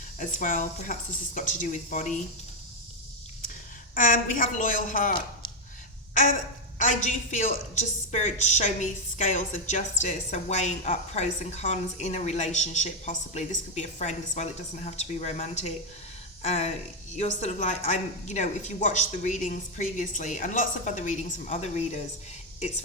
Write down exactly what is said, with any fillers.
as well. Perhaps this has got to do with body. Um, we have loyal heart. Um, I do feel just Spirit show me scales of justice and weighing up pros and cons in a relationship possibly. This could be a friend as well. It doesn't have to be romantic. Uh, you're sort of like, I'm, you know, if you watched the readings previously and lots of other readings from other readers, it's